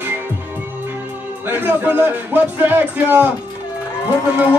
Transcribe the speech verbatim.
Ladies and gentlemen, what's next, y'all?